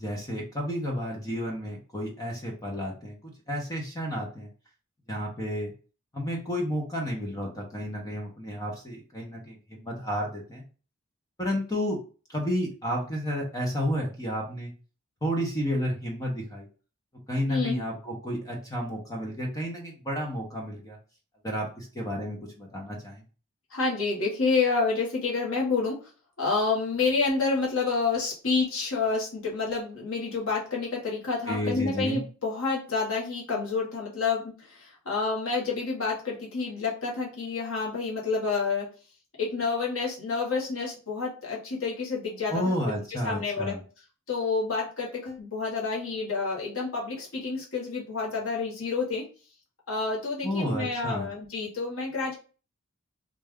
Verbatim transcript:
जैसे कभी-कभार जीवन में कोई ऐसे पल आते हैं, कुछ ऐसे क्षण आते हैं, जहाँ पे हमें कोई मौका नहीं मिल रहा होता, कहीं न कहीं हम अपने आप से कहीं न कहीं हिम्मत हार देते हैं। परंतु कभी आपके साथ ऐसा हुआ है कि आपने थोड़ी-सी भी अगर हिम्मत दिखाई, तो कहीं न कहीं हुँ। आपको कोई अच्छा मौका मिल गया, कहीं न कहीं बड़ा मौका मिल गया? अगर आप इसके बारे में कुछ बताना चाहें। हाँ जी, देखिए अ, जैसे कि अगर मैं बोलूँ अ, मेरे अंदर मतलब अ, स्पीच अ, स ड मतलब मेरी जो बात करने का तरीका था, जी, कहीं जी, न जी। कहीं बहुत ज़्यादा ही कमज़ोर था। मतलब अ, मैं जभी भी बात करती थी, लगता था कि हाँ भई मतलब अ, एक नर्वरनेस नर्वसनेस बहुत अच्छी तरीके से दिख जाता था ओह! मुझे उसके अच्छा, सामने अच्छा। वाले। तो बात करते ख बहुत ज़्यादा ही ड एकदम पब्लिक स्पीकिंग स्किल्स भी बहुत ज़्यादा री ज़ीरो थे। अ, तो देखिए ओह! मैं अच्छा। अ, जी, तो मैं ग्रेजु